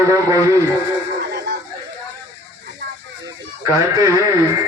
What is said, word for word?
कहते हैं